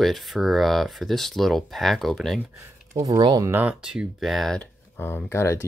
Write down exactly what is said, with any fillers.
it for uh, for this little pack opening. Overall, not too bad. Um, got a